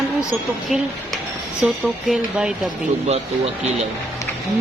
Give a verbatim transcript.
Sotokil. Sotokil by the bay. Tuba tuwa kilaw.